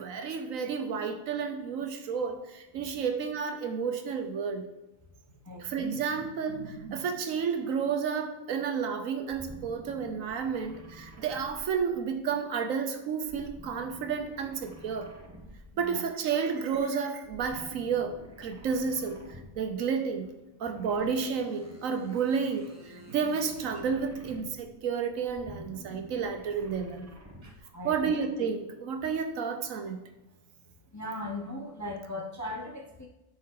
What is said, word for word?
Very, very vital and huge role in shaping our emotional world. For example, if a child grows up in a loving and supportive environment, they often become adults who feel confident and secure. But if a child grows up by fear, criticism, neglecting, or body shaming, or bullying, they may struggle with insecurity and anxiety later in their life. I What do agree. you think? What are your thoughts on it? Yeah, you know, like uh, childhood experience.